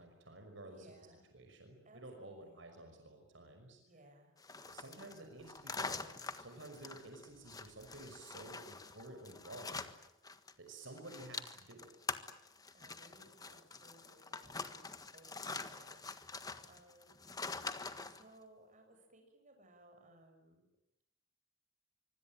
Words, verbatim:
time to time, regardless yeah. of the situation. Absolutely. We don't all want eyes on us at all times. Yeah. Sometimes it needs to be done. Sometimes there are instances where something is so inherently wrong that somebody has to do it.